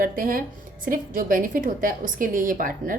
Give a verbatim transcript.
करते हैं, सिर्फ जो बेनिफिट होता है उसके लिए ये पार्टनर